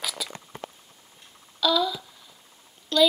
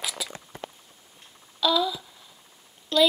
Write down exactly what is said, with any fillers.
uh, like.